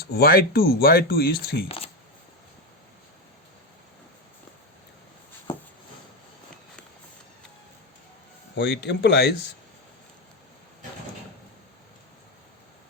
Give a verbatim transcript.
y two, y two is three. Or it implies